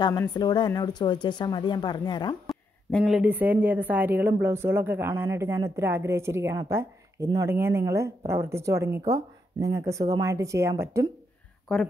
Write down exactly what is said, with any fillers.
കമൻസിലൂടെ എന്നോട് ചോദിച്ചാൽ മതി, ഞാൻ പറഞ്ഞുതരാം. നിങ്ങൾ ഡിസൈൻ ചെയ്ത സാരികളും ബ്ലൗസുകളൊക്കെ കാണാനായിട്ട് ഞാൻ ഒത്തിരി ആഗ്രഹിച്ചിരിക്കുകയാണ്. അപ്പോൾ ഇന്ന് തുടങ്ങിയാൽ നിങ്ങൾ പ്രവർത്തിച്ചു തുടങ്ങിക്കോ, നിങ്ങൾക്ക് സുഖമായിട്ട് ചെയ്യാൻ പറ്റും. കുറേ